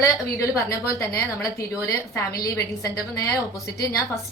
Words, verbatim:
വീഡിയോയിൽ പറഞ്ഞ പോലെ തന്നെ നമ്മളെ തിരൂര് ഫാമിലി വെഡിങ് സെന്ററിന് നേരെ ഓപ്പോസിറ്റ് ഞാൻ ഫസ്റ്റ്